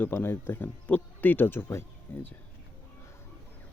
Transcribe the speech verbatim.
জোপান এই দেখেন প্রতিটা জোপাই এই যে